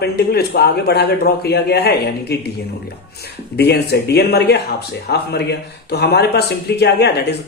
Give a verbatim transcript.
Perpendicular इसको आगे बढ़ाकर ड्रॉ किया गया है, यानी कि डीएन हो गया। डीएन से डीएन मर गया, हाफ से हाफ मर गया, तो हमारे पास सिंपली क्या आ गया, दैट इज